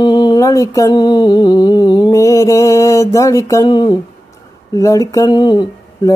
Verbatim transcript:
लड़कन मेरे धड़कन लड़कन